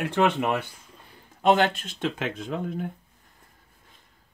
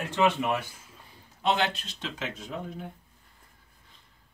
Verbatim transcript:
It was nice. Oh, that's just the pegs as well, isn't it?